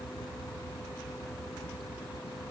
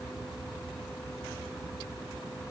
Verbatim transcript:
(no speech)